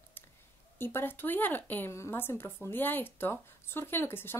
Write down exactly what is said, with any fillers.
Y para estudiar eh, más en profundidad esto, surge lo que se llama